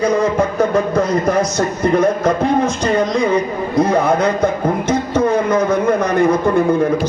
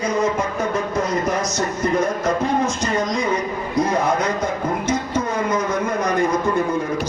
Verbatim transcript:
ಕೆಲವು ಪಟ್ಟಬದ್ಧ ಹಿತಾಸಕ್ತಿಗಳ ಕಪಿಮುಷ್ಟಿಯಲ್ಲಿ ಈ ಆಡಳಿತ ಕುಂಠಿತ್ತು ಅನ್ನೋದನ್ನು ನಾನು ಇವತ್ತು ನಿಮಗೆ ನೆನಪಿಸ್ತೇನೆ.